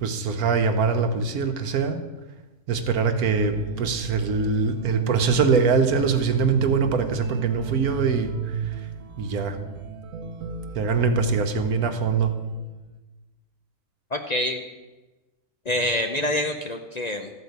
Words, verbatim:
pues ajá, llamar a la policía o lo que sea, esperar a que pues el, el proceso legal sea lo suficientemente bueno para que sepan que no fui yo y, y ya, que hagan una investigación bien a fondo. Ok. Eh, mira, Diego, creo que